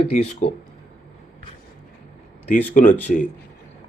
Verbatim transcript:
తీసుకో, తీసుకుని వచ్చి